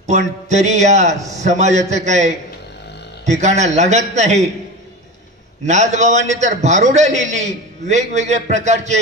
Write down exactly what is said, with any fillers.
पण तरी या समाजाचं काय ठिकाणा लागत नाही. नाथबाबांनी तर भारुडं लिहिली, वेगवेगळ्या प्रकारचे